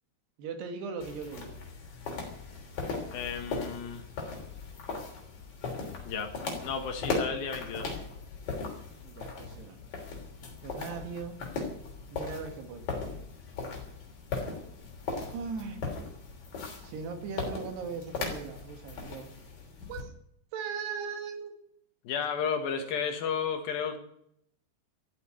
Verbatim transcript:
Yo te digo lo que yo digo. Eh, ya. No, pues sí, sale el día veintidós. Radio. Mira a ver qué puedo. Si no, píllatelo cuando vayas a escuela. Ya, bro, pero es que eso creo